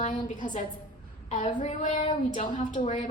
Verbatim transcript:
Lion because it's everywhere. We don't have to worry about